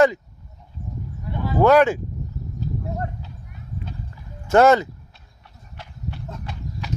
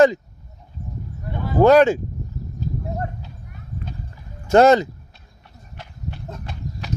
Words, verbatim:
वड चल